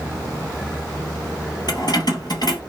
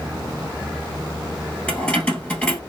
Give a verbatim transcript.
(no speech)